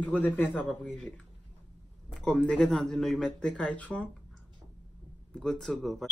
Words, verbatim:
Vous avez fait ça va priver. Comme des gens disent, you mettre tes cailles Trump, good to go.